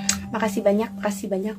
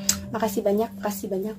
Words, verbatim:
Makasih banyak, makasih banyak.